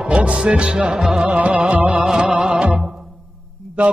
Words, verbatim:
osjećam